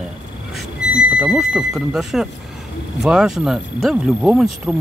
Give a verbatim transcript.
Потому что в карандаше важно, да, в любом инструменте,